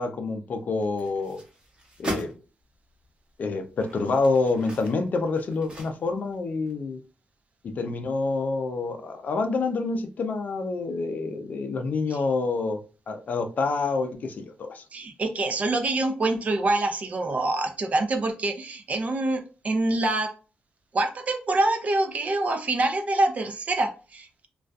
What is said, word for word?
como un poco eh, eh, perturbado mentalmente, por decirlo de alguna forma, y, y terminó abandonándolo en el sistema de, de, de los niños adoptados y qué sé yo, todo eso. Es que eso es lo que yo encuentro igual así como oh, chocante, porque en un en la cuarta temporada creo que, o a finales de la tercera,